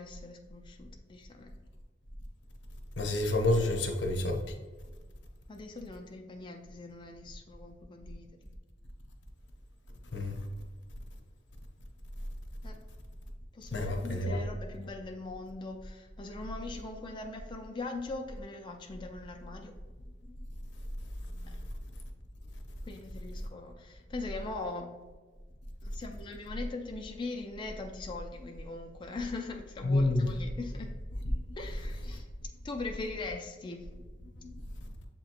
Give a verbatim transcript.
essere sconosciuto, decisamente. Ma se sei famoso c'è un sacco di soldi. Ma dei soldi non te ne fa niente se non hai nessuno con cui condividere. Mm. Eh, posso Beh, condividere le robe più belle del mondo, ma se non ho amici con cui andarmi a fare un viaggio, che me ne faccio? Mi tengo nell'armadio. Eh. Quindi preferisco... Penso che mo... Siamo, non abbiamo né tanti amici veri né tanti soldi, quindi comunque siamo Mm. siamo lì. Tu preferiresti